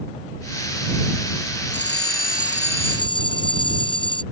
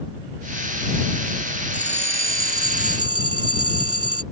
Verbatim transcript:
(no speech)